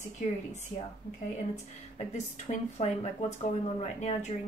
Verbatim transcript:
securities here, okay? And it's like this twin flame, like what's going on right now during